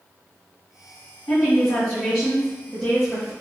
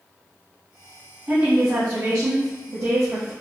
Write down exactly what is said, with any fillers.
Pending these observations, the days were